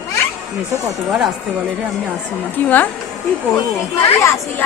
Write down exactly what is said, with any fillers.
মেসো কতবার আসতে বলে রে, আমি আসি না। কি মা কি করবো?